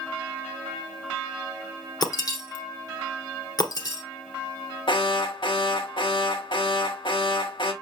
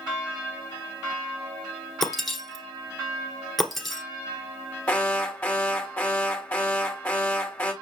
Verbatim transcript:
(no speech)